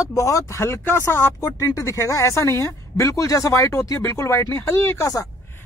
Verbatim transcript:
बहुत हल्का सा आपको टिंट दिखेगा, ऐसा नहीं है बिल्कुल जैसे व्हाइट होती है, बिल्कुल व्हाइट नहीं, हल्का सा